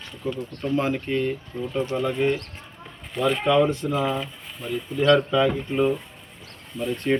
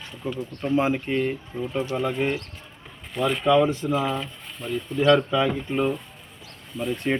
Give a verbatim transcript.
ఒక్కొక్క కుటుంబానికి ఇవ్వటం, అలాగే వారికి కావలసిన మరి పులిహార ప్యాకెట్లు, మరి